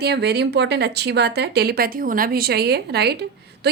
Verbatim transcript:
हैं, very important, अच्छी बात है, टेलीपैथी होना भी चाहिए, राइट। तो